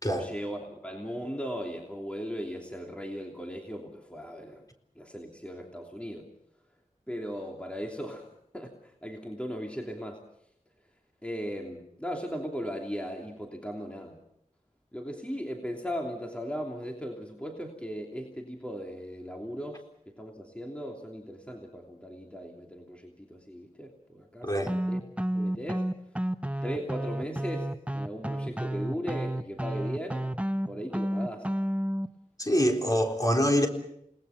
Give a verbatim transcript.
Claro. llego al mundo y después vuelve y es el rey del colegio porque fue a ver la selección a Estados Unidos. Pero para eso hay que juntar unos billetes más. Eh, no, yo tampoco lo haría hipotecando nada. Lo que sí eh, pensaba mientras hablábamos de esto del presupuesto es que este tipo de laburos que estamos haciendo son interesantes para juntar guita y meter un proyectito así, ¿viste? Porque acá Re. te metes tres, cuatro meses en algún proyecto que dure y que pague bien, por ahí te lo pagás. Sí, o, o no ir